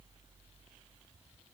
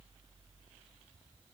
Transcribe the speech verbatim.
(no speech)